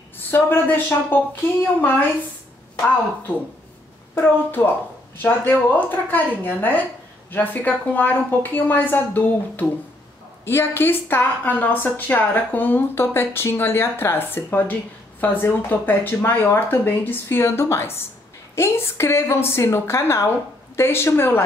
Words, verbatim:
Só para deixar um pouquinho mais alto. Pronto, ó. Já deu outra carinha, né? Já fica com ar um pouquinho mais adulto. E aqui está a nossa tiara com um topetinho ali atrás. Você pode fazer um topete maior também, desfiando mais. Inscrevam-se no canal, deixe o meu like.